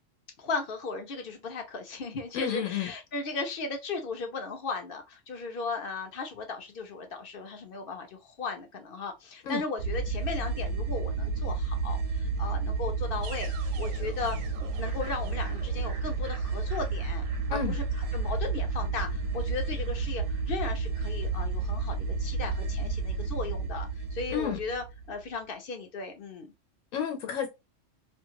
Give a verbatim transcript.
换合伙人这个就是不太可行，因为确实嗯嗯嗯。就是这个事业的制度是不能换的，就是说，呃，他是我的导师就是我的导师，他是没有办法去换的可能哈。但是嗯。我觉得前面两点如果我能做好，呃，能够做到位，我觉得能够让我们两人之间有更多的合作点，而不嗯。是把这矛盾点放大，我觉得对这个事业仍然是可以，呃，有很好的一个期待和前行的一个作用的。所以我嗯。觉得，呃，非常感谢你，对，嗯。嗯，不客